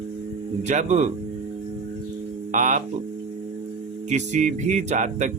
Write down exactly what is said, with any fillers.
जब आप किसी भी जातक